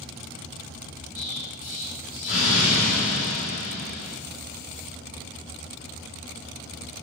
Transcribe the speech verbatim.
(no speech)